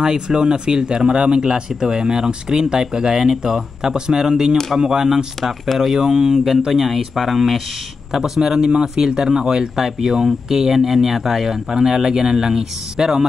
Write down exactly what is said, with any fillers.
high flow na filter, maraming klase ito eh. Merong screen type kagaya nito. Tapos meron din yung kamukha ng stock, pero yung ganito niya is parang mesh. Tapos meron din mga filter na oil type, yung K N N yata yun, parang nilalagyan ng langis. Pero